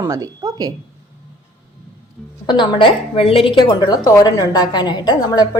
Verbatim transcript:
മതി. ഓക്കെ, അപ്പം നമ്മുടെ വെള്ളരിക്ക കൊണ്ടുള്ള തോരൻ ഉണ്ടാക്കാനായിട്ട് നമ്മളെപ്പോഴും